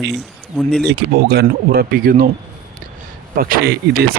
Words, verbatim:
മുന്നിലേക്ക് പോകാൻ ഉറപ്പിക്കുന്നു. പക്ഷേ ഇതേ